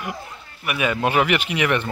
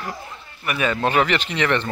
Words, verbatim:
No nie, może owieczki nie wezmą.